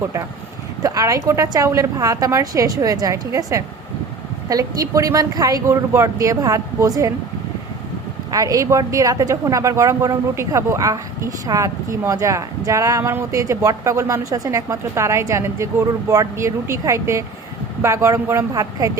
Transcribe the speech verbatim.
কোটা। তো আড়াই কোটা চাউলের ভাত আমার শেষ হয়ে যায়, ঠিক আছে। তাহলে কি পরিমাণ খাই গরুর বট দিয়ে ভাত বোঝেন। আর এই বট দিয়ে রাতে যখন আবার গরম গরম রুটি খাবো, আহ কি স্বাদ, কি মজা। যারা আমার মতো এই যে বট পাগল মানুষ আছেন একমাত্র তারাই জানেন যে গরুর বট দিয়ে রুটি খাইতে বা গরম গরম ভাত খাইতে